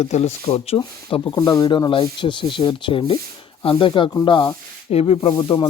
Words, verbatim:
తెలుసుకోవచ్చు. తప్పకుండా వీడియోను లైక్ చేసి షేర్ చేయండి. అంతేకాకుండా ఏపీ ప్రభుత్వం